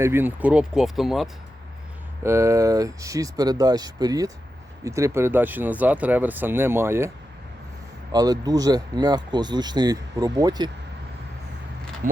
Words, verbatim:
Він коробку автомат, шість передач вперед і три передачі назад, реверса немає, але дуже м'яко, зручний в роботі.